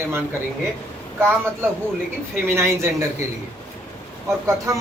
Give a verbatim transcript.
निर्माण करेंगे। का मतलब हु, लेकिन फेमिनाइन जेंडर के लिए। और कथम